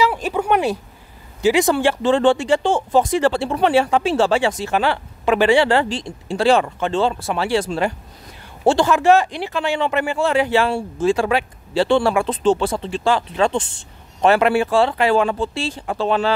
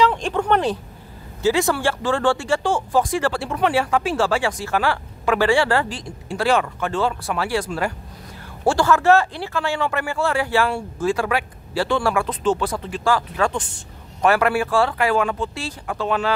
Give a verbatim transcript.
yang improvement nih. Jadi semenjak dua ribu dua puluh tiga tuh Foxy dapat improvement ya, tapi nggak banyak sih karena perbedaannya adalah di interior. Kalau di luar sama aja ya sebenarnya. Untuk harga ini karena yang non premium color ya, yang glitter black dia tuh enam ratus dua puluh satu juta tujuh ratus ribu. Kalau yang premium color kayak warna putih atau warna